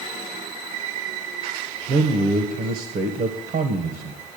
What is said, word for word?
No move in a state of communism.